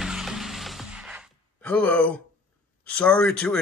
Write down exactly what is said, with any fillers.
Hello. Sorry to